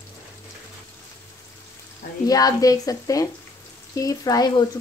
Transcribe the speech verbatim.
ये आप देख सकते हैं कि फ्राई हो चुका